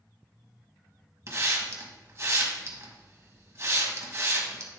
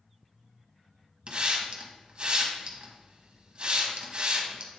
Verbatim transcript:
(no speech)